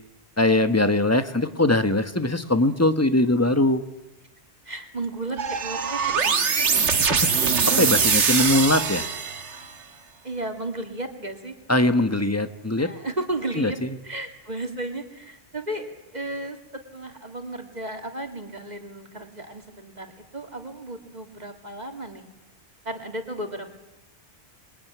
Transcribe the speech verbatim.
kayak biar rileks, nanti kok udah rileks tuh biasanya suka muncul tuh ide-ide baru. Menggulat ya apa ya bahasanya itu, memulat ya? Iya, menggeliat gak sih? Ah iya menggeliat, menggeliat? Menggeliat sih? Bahasanya. Tapi eh, setelah abang ngerja apa ninggalin kerjaan sebentar itu abang butuh berapa lama nih? Kan ada tuh beberapa